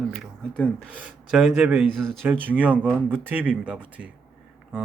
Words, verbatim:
미로. 하여튼 자연재배에 있어서 제일 중요한 건 무트입입니다. 무트입.